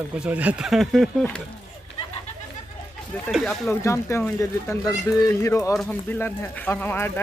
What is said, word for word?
सब कुछ हो जाता है। जैसे कि आप लोग जानते होंगे जितेंद्र भी हीरो और हम विलन है और हमारा